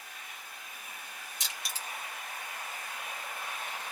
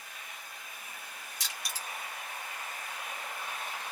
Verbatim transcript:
(no speech)